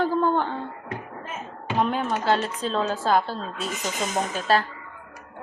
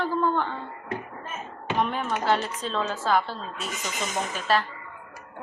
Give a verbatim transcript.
Gumawa ah. Mamaya magalit si Lola sa akin, hindi isusumbong kita.